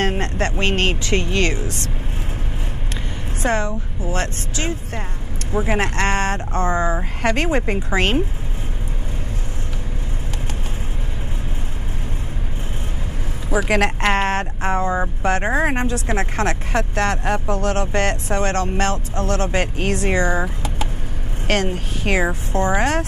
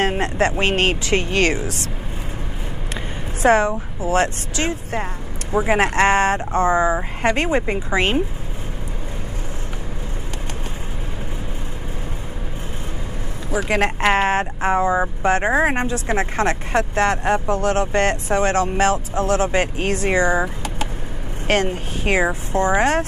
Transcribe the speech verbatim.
that we need to use. So let's do that. We're going to add our heavy whipping cream. We're going to add our butter, and I'm just going to kind of cut that up a little bit so it'll melt a little bit easier in here for us.